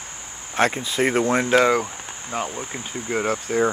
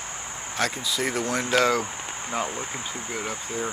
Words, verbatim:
I can see the window not looking too good up there.